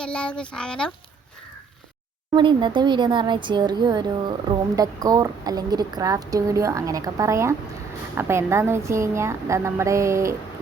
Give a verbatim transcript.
എല്ലാവർക്കും സ്വാഗതം. നമ്മുടെ ഇന്നത്തെ വീഡിയോ എന്ന് പറഞ്ഞാൽ ചെറിയൊരു റൂം ഡെക്കോർ അല്ലെങ്കിൽ ഒരു ക്രാഫ്റ്റ് വീഡിയോ അങ്ങനെയൊക്കെ പറയാം. അപ്പോൾ എന്താണെന്ന് വെച്ച് കഴിഞ്ഞാൽ നമ്മുടെ